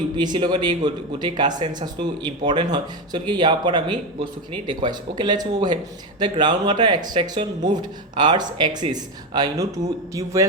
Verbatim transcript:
UPSC লগত এই গোটেই কাষ্ট সেন্সাছটো ইম্পৰ্টেণ্ট হয় সো গতিকে ইয়াৰ ওপৰত আমি বস্তুখিনি দেখুৱাইছোঁ okay let's move head the ground water extraction moved আৰ্থছ axis you know two tubewell